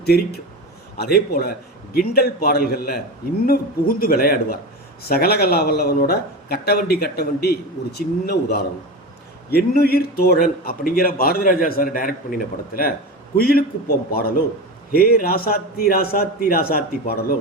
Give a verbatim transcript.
தெரிக்கும். அதே போல் கிண்டல் பாடல்களில் இன்னும் புகுந்து விளையாடுவார். சகலகலா வல்லவனோட கட்டவண்டி கட்டவண்டி ஒரு சின்ன உதாரணம். என்னுயிர் தோழன் அப்படிங்கிற பாரதி ராஜா சார் டைரக்ட் பண்ணின படத்தில் குயிலுக்குப்பம் பாடலும், ஹே ராசாத்தி ராசாத்தி ராசாத்தி பாடலும்